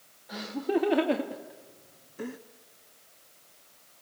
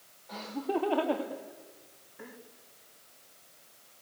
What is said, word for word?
(no speech)